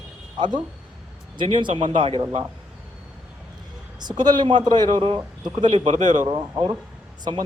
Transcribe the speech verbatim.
ಅದು ಜೆನ್ಯೂನ್ ಸಂಬಂಧ ಆಗಿರೋಲ್ಲ. ಸುಖದಲ್ಲಿ ಮಾತ್ರ ಇರೋರು, ದುಃಖದಲ್ಲಿ ಬರದೇ ಇರೋರು, ಅವರು ಸಂಬಂಧ